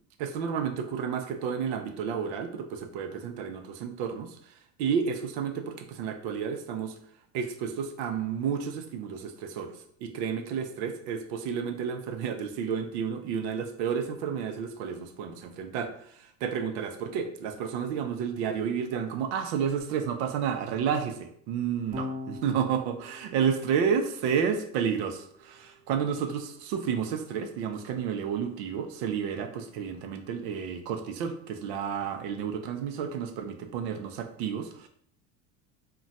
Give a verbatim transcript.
Esto normalmente ocurre más que todo en el ámbito laboral, pero pues se puede presentar en otros entornos y es justamente porque pues en la actualidad estamos expuestos a muchos estímulos estresores y créeme que el estrés es posiblemente la enfermedad del siglo veintiuno y una de las peores enfermedades a las cuales nos podemos enfrentar. Te preguntarás por qué. Las personas, digamos, del diario vivir te dan como, ah, solo es estrés, no pasa nada, relájese. Mm, No, no, el estrés es peligroso. Cuando nosotros sufrimos estrés, digamos que a nivel evolutivo se libera, pues evidentemente el eh, cortisol, que es la, el neurotransmisor que nos permite ponernos activos